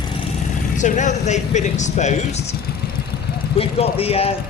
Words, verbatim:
So now that they've been exposed, we've got the uh,